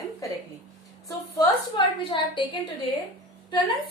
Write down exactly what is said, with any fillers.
correctly. So first word which I have taken today, pronunciation.